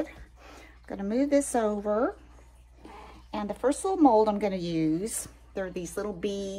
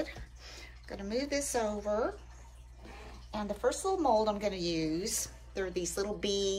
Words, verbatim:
I'm going to move this over. And the first little mold I'm going to use, there are these little beads.